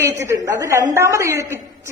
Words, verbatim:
ജയിച്ചിട്ടുണ്ട്. അത് രണ്ടാമത്